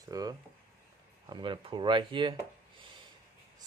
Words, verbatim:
So I'm gonna put right here.